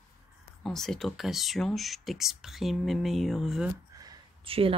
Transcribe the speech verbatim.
En cette occasion, je t'exprime mes meilleurs vœux. Tu es la